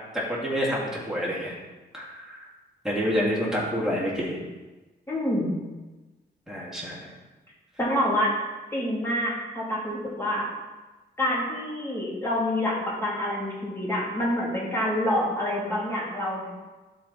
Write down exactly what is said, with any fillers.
แต่คนที่ไม่ได้ทำจะป่วยอะไรเงี้ยอย่างที่อย่างที่คุณตั๊กพูดไว้เมื่อกี้อืมใช่ใช่ฉันมองว่าจริงมากเพราะตั๊กรู้สึกว่าการที่เรามีหลักประกันอะไรในชีวิตอะมันเหมือนเป็นการหลอกอะไรบางอย่างเรา